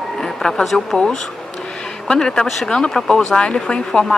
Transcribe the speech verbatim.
é, para fazer o pouso. Quando ele estava chegando para pousar, ele foi informado